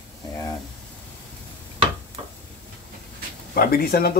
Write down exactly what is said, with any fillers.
Ayan. Pabilisan lang to.